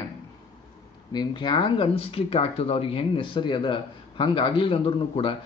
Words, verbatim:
ನಿಮ್ಗೆ ಹ್ಯಾಂಗೆ ಅನಿಸ್ಲಿಕ್ಕೆ ಆಗ್ತದೆ ಅವ್ರಿಗೆ ಹೆಂಗೆ ನೆಸರಿ ಅದ ಹಂಗೆ ಆಗಲಿಲ್ಲ ಅಂದ್ರೂ ಕೂಡ